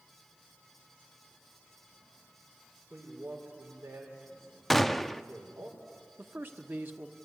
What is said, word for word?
We walk in there. The first of these will